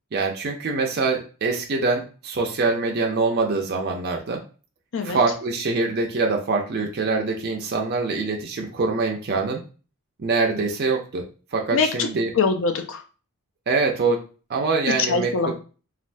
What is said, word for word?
Yani, çünkü mesela eskiden sosyal medyanın olmadığı zamanlarda Evet. farklı şehirdeki ya da farklı ülkelerdeki insanlarla iletişim kurma imkânın neredeyse yoktu. Fakat Mektup şimdi. yolluyorduk. Evet, o ama üç yani ay mektup falan.